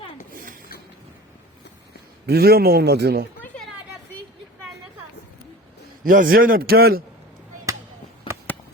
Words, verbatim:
Biliyor mu olmadığını? Boş herhalde büyüklük bende kalsın. Ya Zeynep gel.